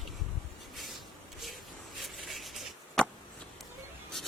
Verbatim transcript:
(no speech)